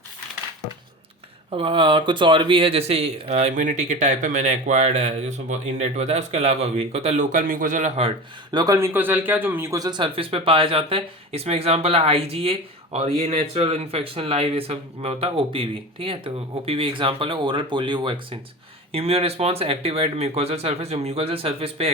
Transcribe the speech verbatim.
अब आ, कुछ और भी है, जैसे इम्यूनिटी के टाइप है, मैंने एक्वायर्ड है जो इनडेट बताया। उसके अलावा भी एक होता है local mucosal hurt. Local mucosal क्या, जो म्यूकोजल सरफेस पे पाए जाते हैं। इसमें एग्जांपल है आईजीए, और ये नेचुरल इन्फेक्शन लाइव ये सब में होता है ओपीवी, ठीक है। तो ओपीवी एग्जांपल है oral polio vaccine. Immune response activate mucosal surface, जो म्यूकोजल सरफेस पे